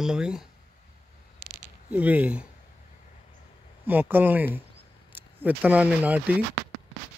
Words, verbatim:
ఉన్నవి. ఇవి మొక్కల్ని విత్తనాన్ని నాటి